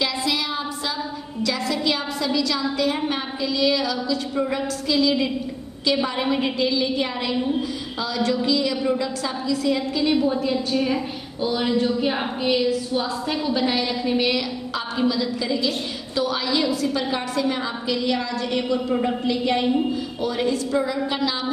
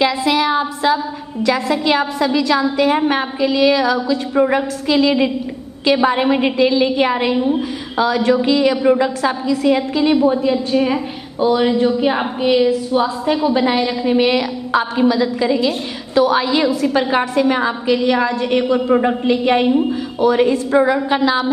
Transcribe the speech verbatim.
कैसे हैं आप सब। जैसा कि आप सभी जानते हैं, मैं आपके लिए कुछ प्रोडक्ट्स के लिए के बारे में डिटेल लेके आ रही हूँ, जो कि प्रोडक्ट्स आपकी सेहत के लिए बहुत ही अच्छे हैं और जो कि आपके स्वास्थ्य को बनाए रखने में आपकी मदद करेंगे। तो आइए उसी प्रकार से मैं आपके लिए आज एक और प्रोडक्ट लेके आई हूँ और इस प्रोडक्ट का नाम